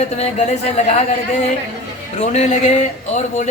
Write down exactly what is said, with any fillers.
तुम्हें गले से लगा करके रोने लगे और बोले